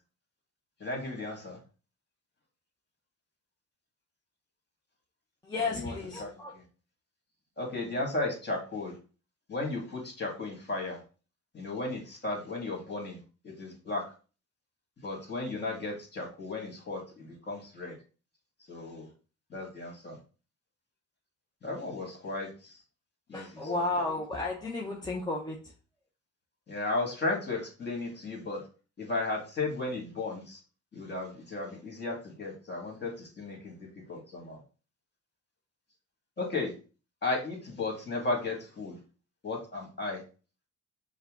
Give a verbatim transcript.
Should I give you the answer? Yes, please. Okay. Okay, the answer is charcoal. When you put charcoal in fire, you know, when it starts, when you're burning, it is black. But when you not get charcoal, when it's hot, it becomes red. So that's the answer. That one was quite easy. Wow, I didn't even think of it. Yeah, I was trying to explain it to you, but if I had said when it burns, it would have it would have been easier to get. So I wanted to still make it difficult somehow. Okay, I eat but never get full. What am I?